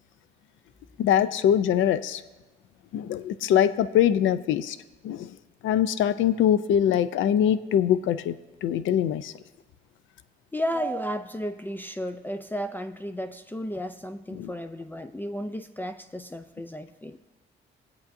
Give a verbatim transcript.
That's so generous. It's like a pre dinner feast. I'm starting to feel like I need to book a trip to Italy myself. Yeah, you absolutely should. It's a country that truly has something for everyone. We only scratch the surface, I feel.